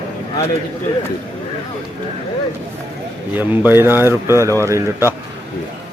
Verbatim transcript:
എൺപതിനായിരം റുപ്യ വില പറയുന്നുണ്ട് കേട്ടോ.